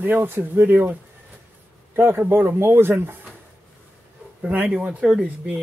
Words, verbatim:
else's video talking about a Mosin, the ninety-one thirties being